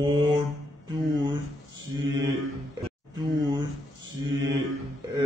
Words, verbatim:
Tutti, tutti.